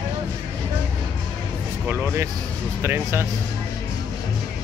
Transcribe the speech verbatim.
sus colores, sus trenzas.